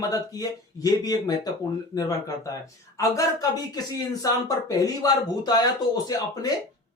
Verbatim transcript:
मदद की है, ये भी एक महत्वपूर्ण निर्भर करता है। अगर कभी किसी इंसान पर पहली बार भूत आया तो उसे अपने